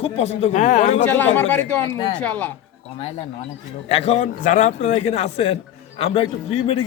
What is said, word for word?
খুব পছন্দ করি। আমার বাড়িতে ইনশাআল্লাহ কমাইলেন অনেক লোক। এখন যারা আপনারা এখানে আছেন আমরা একটু ফ্রি মেডিকেল